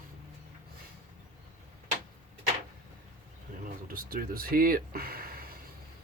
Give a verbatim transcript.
I might as well just do this here.